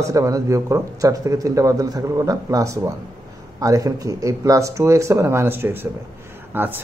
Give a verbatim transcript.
সেটা মাইনাস বিয়োগ করো, চারটা থেকে তিনটা বাদ দিলে থাকলে কোনটা প্লাস ওয়ান, আর এখানে কি এই প্লাস টু এক্স হবে না মাইনাস টু এক্স হবে। আচ্ছা